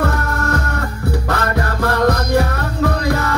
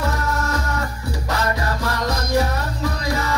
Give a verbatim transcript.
pada malam yang mulia.